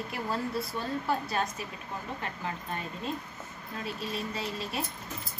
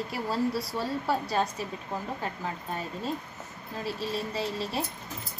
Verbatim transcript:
ಅದಕ್ಕೆ ಒಂದು ಸ್ವಲ್ಪ ಜಾಸ್ತಿ ಬಿಟ್ಕೊಂಡು ಕಟ್ ಮಾಡ್ತಾ ಇದ್ದೀನಿ ನೋಡಿ. ಇಲ್ಲಿಂದ ಇಲ್ಲಿಗೆ